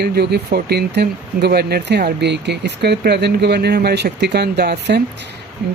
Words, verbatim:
जो कि fourteenth governor थे आरबीआई के। इसके बाद प्रेजेंट गवर्नर हमारे शक्तिकांत दास हैं।